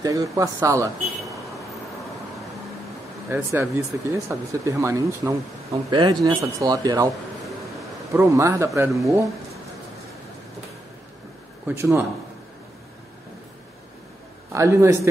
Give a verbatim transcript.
integra com a sala. Essa é a vista aqui, essa vista é permanente, não, não perde, né? Essa vista lateral pro mar da Praia do Morro. Continuando. Ali nós temos